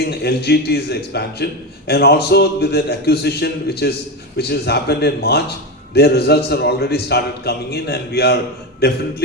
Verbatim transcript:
L G T's expansion and also with an acquisition which is which has happened in March, their results are already started coming in, and we are definitely